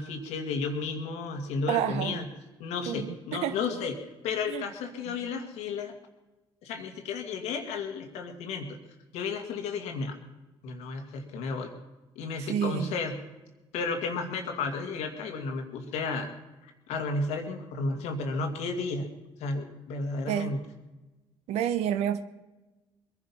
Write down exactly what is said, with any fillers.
afiches de ellos mismos haciendo la Ajá. comida. No sé, Ujú. no no sé, pero el caso es que yo vi las filas, o sea, ni siquiera llegué al establecimiento. Yo vi las filas y yo dije: "No, yo no voy a hacer, que me voy". Y me fui con Sí. sed, pero lo que más me tocaba antes de llegar acá, y bueno, me puse a a organizar esa información, pero no, qué día, o sea, Eh, verdaderamente. ve, y el mío